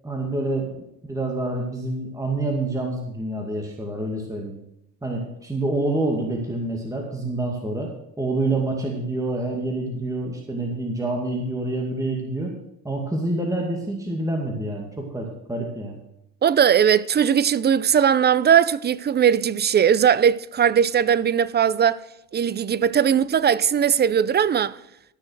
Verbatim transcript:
Hani böyle biraz daha hani bizim anlayamayacağımız bir dünyada yaşıyorlar, öyle söyleyeyim. Hani şimdi oğlu oldu Bekir'in mesela kızından sonra. Oğluyla maça gidiyor, her yere gidiyor, işte ne bileyim camiye gidiyor, oraya buraya gidiyor. Ama kızıyla neredeyse hiç ilgilenmedi yani. Çok garip, garip yani. O da evet, çocuk için duygusal anlamda çok yıkım verici bir şey. Özellikle kardeşlerden birine fazla ilgi gibi. Tabii mutlaka ikisini de seviyordur ama